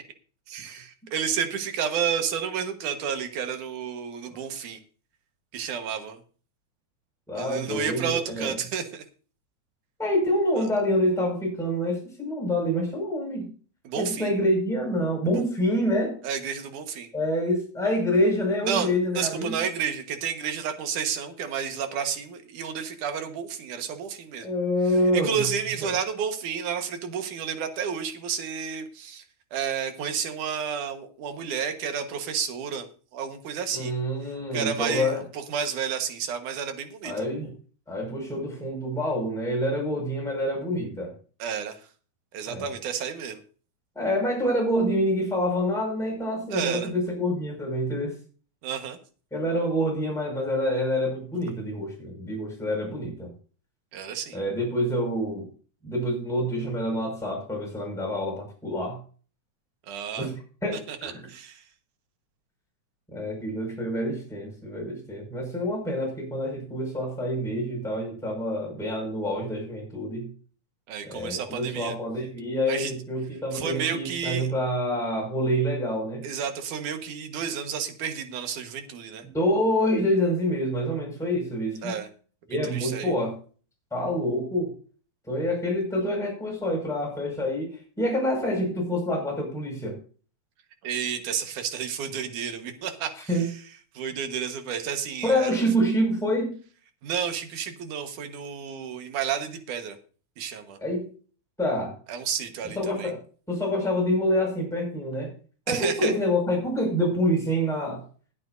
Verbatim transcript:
Ele sempre ficava só no mesmo canto ali, que era no, no Bonfim, que chamava. Ah, Ele não ia pra entendi. outro canto. É. É, e tem um nome dali onde ele tava ficando, né? Esqueci o nome dali, mas tem um nome. É tipo na Bonfim. igrejinha, não. Bo- Bonfim, né? É a igreja do Bonfim. É, is- a igreja, né? Uma Não, igreja, né? desculpa, não é a Ali. igreja, porque tem a igreja da Conceição, que é mais lá pra cima, e onde ele ficava era o Bonfim, era só Bonfim mesmo. Ah, Inclusive, foi lá no Bonfim, lá na frente do Bonfim, eu lembro até hoje que você é, conheceu uma, uma mulher que era professora, alguma coisa assim, que hum, era então mais, um é. pouco mais velha assim, sabe? Mas era bem bonita. Aí, aí puxou do fundo do baú, né? Ele era gordinho, mas ela era bonita. Era, É. exatamente, essa aí mesmo. É, mas tu era gordinho e ninguém falava nada, né? Então, assim, ela Era, podia ser gordinha também, entendeu? aham, Ela era uma gordinha, mas, mas ela, ela era muito bonita de rosto, né? De rosto ela era bonita. era sim. É, depois eu. Depois, no outro dia, eu chamei ela no WhatsApp pra ver se ela me dava aula particular. Ah, É, aquilo foi velhos tempos, velhos tempos. Mas foi uma pena, porque quando a gente começou a sair mesmo e tal, a gente tava bem no auge da juventude. aí É, começou a começou a pandemia. pandemia e A a gente gente, meio que tava foi tendo meio que saindo que, pra rolê ilegal, né? exato, foi meio que dois anos assim perdidos na nossa juventude, né? Dois, dois anos e meio, mais ou menos, foi isso, vice. É, E bem é triste muito, aí. pô, tá louco. Então, e aquele, tanto é que a gente começou a ir pra festa aí. E aquela festa que tu fosse lá com a tua polícia? Eita, essa festa aí foi doideira, viu? Foi doideira essa festa. Assim, Foi a do era... Chico Chico, foi? Não, Chico Chico não, foi no em Malhada de Pedra, que chama. Eita. É um sítio Tu ali só também. gostava, tu só gostava de mulher assim, pertinho, né? Mas como foi esse negócio aí? Por que que deu polícia aí na,